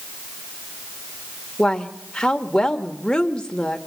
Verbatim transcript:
Why, how well the rooms look!